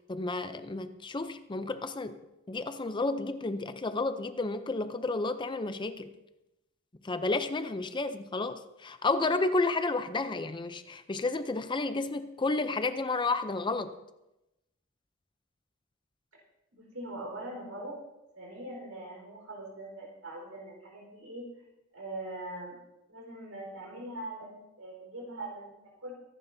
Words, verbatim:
طب ما ما تشوفي، ممكن أصلًا دي أصلًا غلط جدًا، دي أكلة غلط جدًا ممكن لا قدر الله تعمل مشاكل، فبلاش منها مش لازم خلاص، أو جرّبي كل حاجة لوحدها، يعني مش مش لازم تدخّلي لجسمِك كل الحاجات دي مرّة واحدة غلط. بُصّي، هو أولًا غلط، ثانيًا هو خلاص الناس بقت متعوّدة إن الحاجات دي إيه، آآ لازم تعملها، لازم ت تجيبها، لازم تاكلها.